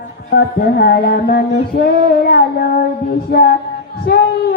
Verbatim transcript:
পথহারা মানুষের আলোর দিশা সেই